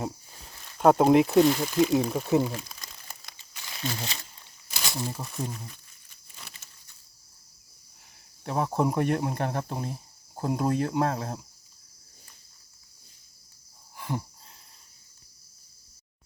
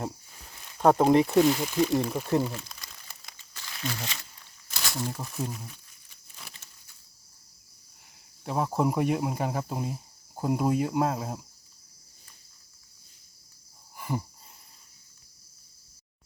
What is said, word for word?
ครับถ้าตรงนี้ขึ้นครับที่อื่นก็ขึ้นครับนี่ครับตรงนี้ก็ขึ้นครับแต่ว่าคนก็เยอะเหมือนกันครับตรงนี้คนรุยเยอะมากเลยครับ